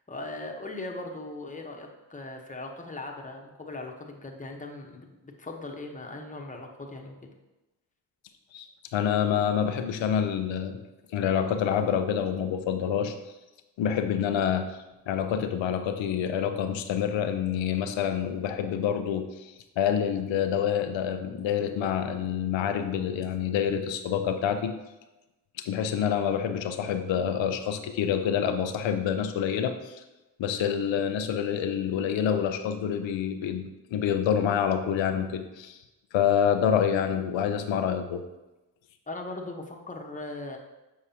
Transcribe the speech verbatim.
قول لي برضو ايه رأيك في العلاقات العابرة مقابل العلاقات الجد؟ يعني انت م- بتفضل ايه، ما اي نوع من العلاقات يعني وكده؟ انا ما ما بحبش انا ال- العلاقات العابره وكده وما بفضلهاش. بحب ان انا علاقاتي تبقى علاقاتي علاقه مستمره، اني مثلا وبحب برضو اقلل دوا- دا- دايره مع المعارف، بال- يعني دايره الصداقه بتاعتي، بحيث ان انا ما بحبش اصاحب اشخاص كتيره وكده، لا بصاحب ناس قليله. بس الناس القلي- القليله والاشخاص دول بي بي بيفضلوا معايا على طول يعني وكده. فده رايي يعني، وعايز اسمع رايك برضو. انا برضو بفكر